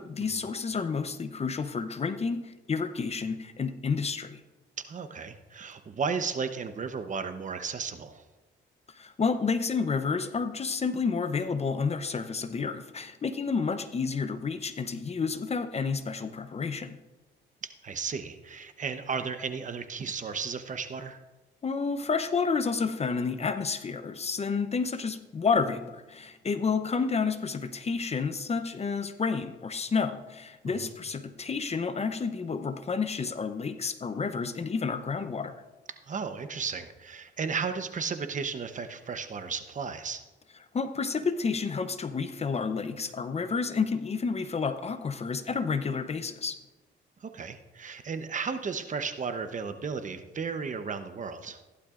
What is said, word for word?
These sources are mostly crucial for drinking, irrigation, and industry. Okay. Why is lake and river water more accessible? While lakes and rivers are just simply more available on the surface of the earth, making them much easier to reach and to use without any special preparation. I see. And are there any other key sources of fresh water? Well, fresh water is also found in the atmosphere, and things such as water vapor. It will come down as precipitation, such as rain or snow. This Hmm. precipitation will actually be what replenishes our lakes, our rivers, and even our groundwater. Oh, interesting. And how does precipitation affect freshwater supplies? Well, precipitation helps to refill our lakes, our rivers, and can even refill our aquifers at a regular basis. Okay. And how does freshwater availability vary around the world?